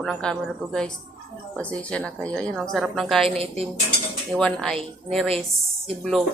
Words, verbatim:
ng camera to guys. Pasensya na kayo. Ayan, ang sarap ng kain ni Itim, ni One Eye, ni Rez, si Blue.